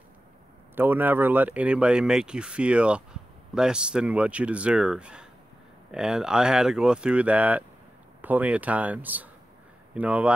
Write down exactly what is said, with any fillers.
Don't ever let anybody make you feel less than what you deserve. And I had to go through that plenty of times. You know, if I